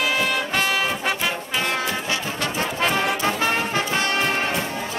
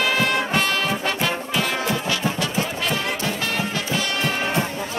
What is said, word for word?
(no speech)